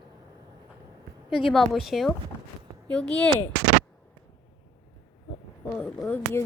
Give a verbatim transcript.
여기 봐보세요. 여기에 어, 여기, 여기